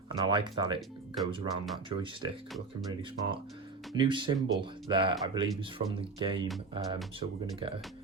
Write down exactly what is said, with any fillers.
and I like that it goes around that joystick, looking really smart. New symbol there, I believe, is from the game, um, so we're going to get a